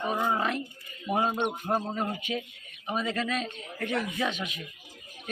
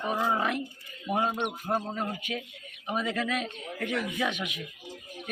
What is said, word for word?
Corona নাই, মহানগর খোলা মনে হচ্ছে। আমাদের এখানে এটা ইতিহাস আছে।